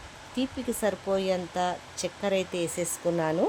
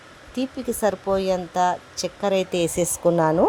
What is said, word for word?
తీపికి సరిపోయేంత చక్కెర అయితే వేసేసుకున్నాను.